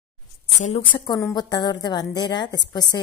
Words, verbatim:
Se luxa con un botador de bandera, después se